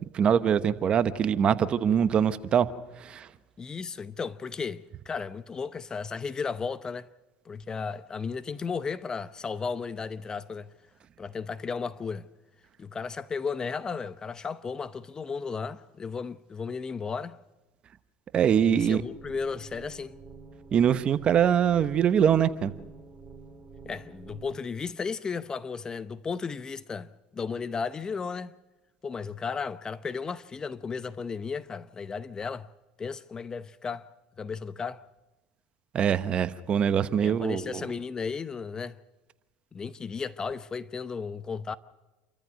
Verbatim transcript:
No final da primeira temporada, que ele mata todo mundo lá no hospital. Isso, então, porque, cara, é muito louco essa, essa reviravolta, né? Porque a, a menina tem que morrer pra salvar a humanidade, entre aspas, né? Pra tentar criar uma cura. E o cara se apegou nela, velho. O cara chapou, matou todo mundo lá, levou, levou a menina embora. É, Encerrou e, o primeiro série assim. e no fim o cara vira vilão, né, cara? É, do ponto de vista, é isso que eu ia falar com você, né? Do ponto de vista da humanidade, virou, né? Pô, mas o cara, o cara perdeu uma filha no começo da pandemia, cara, na idade dela. Pensa como é que deve ficar a cabeça do cara. É, é, ficou um negócio E apareceu essa meio. menina aí, né? Nem queria tal, e foi tendo um contato.